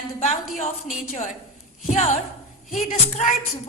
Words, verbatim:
and the bounty of nature. Here, he describes